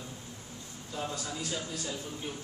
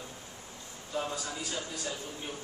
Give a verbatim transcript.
तो आप आसानी से अपने सेलफोन के